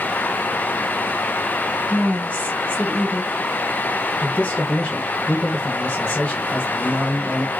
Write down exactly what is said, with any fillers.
Yes, said Edith. With this definition, we can define a sensation as the non-and